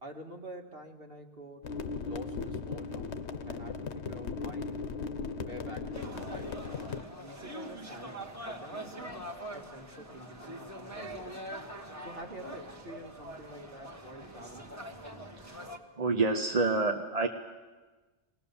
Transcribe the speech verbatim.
I remember a time when I got lost in a small town and had to figure out my way back to society. C'est où je suis dans ma frère? C'est où dans ma frère? C'est sur maison. So have you ever experienced something like that while traveling? Oh yes, uh, I